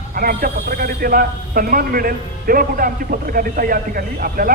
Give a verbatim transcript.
आणि आमच्या पत्रकारितेला सन्मान मिळेल तेव्हा कुठे आमची पत्रकारिता या ठिकाणी आपल्याला